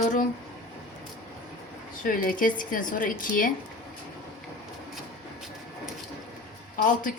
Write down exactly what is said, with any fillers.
Şöyle kestikten sonra ikiye altı